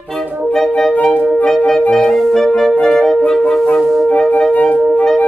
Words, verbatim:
(no speech)